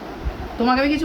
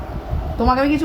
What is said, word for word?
তোমাকে আমি কিছু